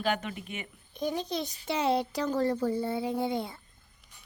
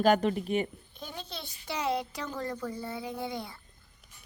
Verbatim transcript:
കാത്തുട്ടിക്ക് എനിക്ക് ഇഷ്ടം ഏറ്റവും കൂടുതൽ പിള്ളേരെങ്ങനെയാ